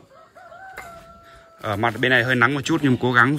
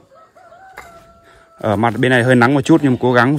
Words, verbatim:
Ở mặt bên này hơi nắng một chút nhưng cố gắng